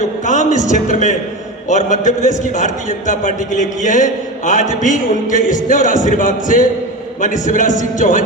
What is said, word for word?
जो काम इस क्षेत्र में और मध्य प्रदेश की भारतीय जनता पार्टी के लिए किए हैं, आज भी उनके स्नेह और आशीर्वाद से माननीय शिवराज सिंह चौहान